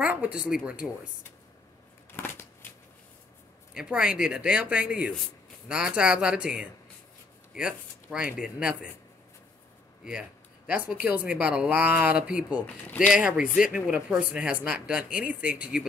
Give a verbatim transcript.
problem with this Libra and Taurus. And probably ain't did a damn thing to you. Nine times out of ten. Yep. Probably ain't did nothing. Yeah. That's what kills me about a lot of people. They have resentment with a person that has not done anything to you, but